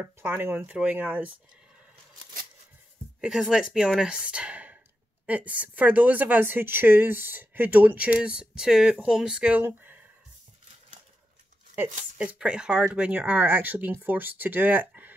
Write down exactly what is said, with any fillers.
planning on throwing as. Because let's be honest, it's for those of us who choose, who don't choose to homeschool, it's, it's pretty hard when you are actually being forced to do it.